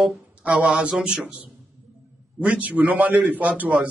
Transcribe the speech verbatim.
our assumptions, which we normally refer to as